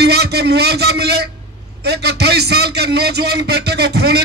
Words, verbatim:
परिवार को मुआवजा मिले, एक अट्ठाईस साल के नौजवान बेटे को खोने